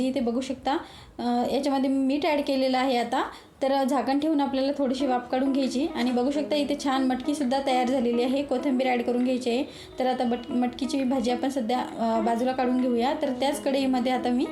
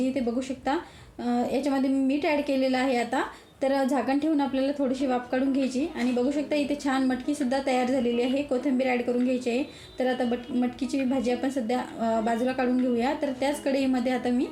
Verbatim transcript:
इथे बघू शकता याच्यामध्ये मीठ ॲड केलेलं आहे आता। तर झाकण ठेवून आपल्याला थोडीशी वाफ काढून घ्यायची आणि बघू शकता इथे छान मटकीसुद्धा तयार झालेली आहे। कोथिंबीर ॲड करून घ्यायची आहे। तर आता बट मटकीची भाजी आपण सध्या बाजूला काढून घेऊया। तर त्याच कढईमध्ये आता मी